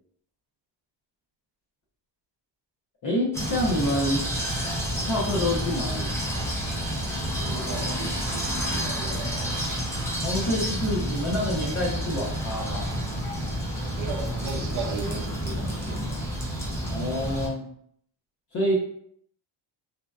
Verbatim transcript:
哎，这样你们翘课都去哪里？哦，这是你们那个年代是网咖吗？没有，那是大学。哦，所以